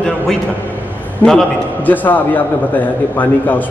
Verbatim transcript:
वही था, काला भी था। जैसा अभी आपने बताया कि पानी का उस